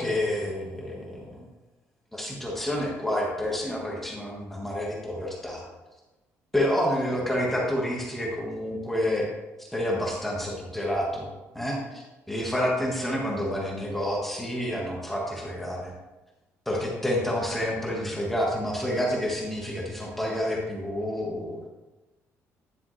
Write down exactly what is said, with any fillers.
che la situazione qua è pessima perché c'è una marea di povertà, però nelle località turistiche comunque sei abbastanza tutelato, eh? Devi fare attenzione quando vai nei negozi a non farti fregare, perché tentano sempre di fregarti, ma fregati che significa? Ti fanno pagare più,